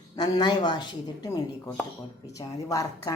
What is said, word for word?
നന്നായി വാഷ് ചെയ്തിട്ട് മില്ലിൽ കൊടുത്ത് പൊടിപ്പിച്ചാൽ മതി. വറുക്കാൻ